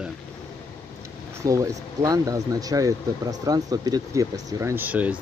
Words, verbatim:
Слово «эспланда» означает пространство перед крепостью. Раньше